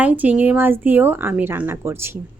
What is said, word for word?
তাই চিংড়ি মাছ দিয়েও আমি রান্না করছি।